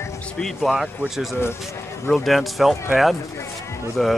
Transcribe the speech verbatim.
speed block, which is a real dense felt pad with a